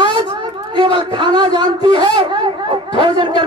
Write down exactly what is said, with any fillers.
आज केवल खाना जानती है, भोजन कर